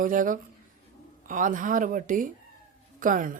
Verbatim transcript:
हो जाएगा आधार बटी कर्ण,